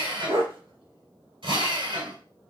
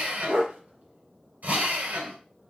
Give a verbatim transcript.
(no speech)